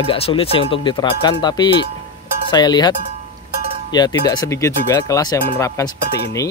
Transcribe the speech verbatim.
agak sulit sih untuk diterapkan, tapi saya lihat ya tidak sedikit juga kelas yang menerapkan seperti ini.